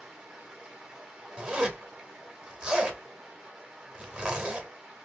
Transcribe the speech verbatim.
(no speech)